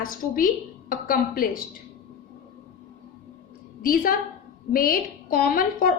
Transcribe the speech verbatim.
has to be accomplished. These are made common for